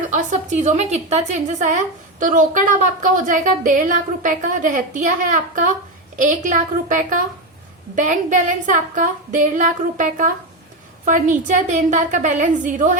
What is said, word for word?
और सब चीजों में कितना चेंजेस आया, तो रोकड़ अब आपका हो जाएगा डेढ़ लाख रुपए का, रहतिया है आपका एक लाख रुपए का, बैंक बैलेंस आपका डेढ़ लाख रुपए का, फर्नीचर देनदार का बैलेंस जीरो है,